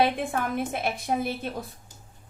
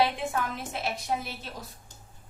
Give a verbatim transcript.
थे सामने से एक्शन लेके उस